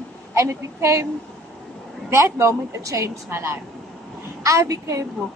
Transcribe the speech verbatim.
And it became, that moment, it changed my life. I became woke.